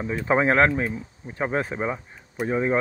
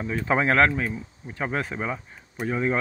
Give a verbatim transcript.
Cuando yo estaba en el Army, muchas veces, ¿verdad? Pues yo digo,